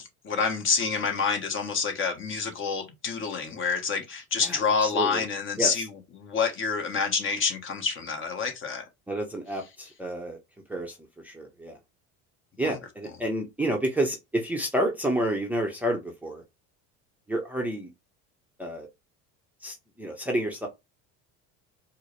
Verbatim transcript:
what I'm seeing in my mind is almost like a musical doodling where it's like just Yeah, draw a line absolutely. and then see Yes. what your imagination comes from that. I like that. That is an apt, uh, comparison for sure, yeah. Yeah, and Wonderful. and, you know, because if you start somewhere you've never started before, you're already, uh, s you know, setting yourself